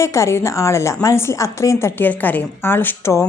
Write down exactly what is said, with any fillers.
കരയുന്ന ആളല്ല, മനസ്സിൽ അത്രയും തട്ടിയാൽ കരയും. ആൾ സ്ട്രോങ്